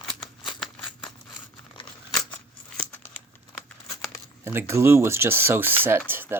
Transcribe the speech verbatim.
And the glue was just so set that